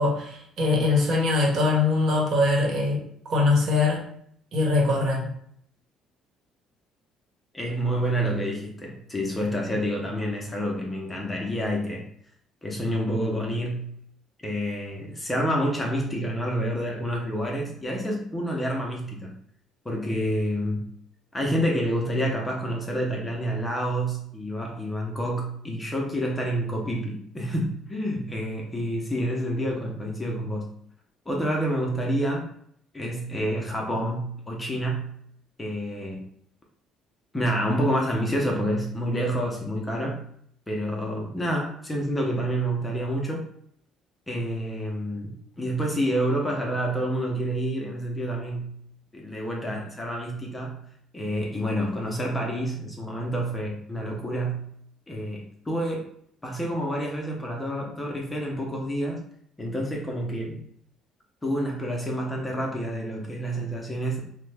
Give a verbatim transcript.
eh, el sueño de todo el mundo poder eh, conocer y recorrer. Es muy buena lo que dijiste. Sí, sudeste asiático también es algo que me encantaría y que, que sueño un poco con ir. Eh, se arma mucha mística, ¿no? Alrededor de algunos lugares y a veces uno le arma mística, porque hay gente que le gustaría capaz conocer de Tailandia a Laos y, Ba- y Bangkok y yo quiero estar en Koh Phi Phi. Eh, y sí, en ese sentido co- coincido con vos. Otro lugar que me gustaría es eh, Japón o China. Eh, Nada, un poco más ambicioso porque es muy lejos y muy caro. Pero nada, yo siento que también me gustaría mucho. Eh, y después sí, Europa es verdad, todo el mundo quiere ir, en ese sentido también, de vuelta, se arma mística. Eh, y bueno, conocer París en su momento fue una locura. Eh, tuve, pasé como varias veces por la Torre, Torre Eiffel en pocos días, entonces como que tuve una exploración bastante rápida de lo que es las sensaciones